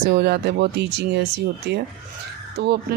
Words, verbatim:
से हो जाते हैं, बहुत ईचिंग ऐसी होती है, तो वो अपने